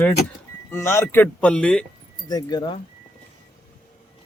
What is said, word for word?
నార్కెట్పల్లి దగ్గర